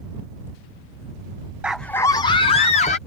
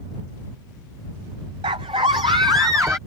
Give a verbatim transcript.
(no speech)